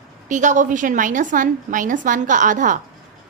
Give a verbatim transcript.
T का coefficient minus one, minus one का आधा